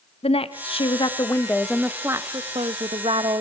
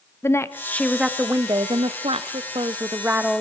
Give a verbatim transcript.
The next, she was at the windows, and the flats were closed with a rattle